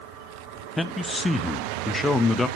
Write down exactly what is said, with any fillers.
Can't you see him? You're showing the duck.